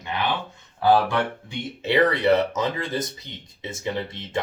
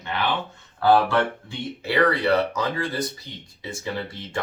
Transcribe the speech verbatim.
now, uh, but the area under this peak is going to be